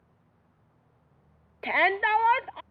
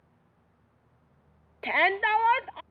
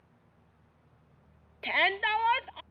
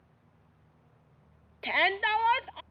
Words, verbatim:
ten dollars?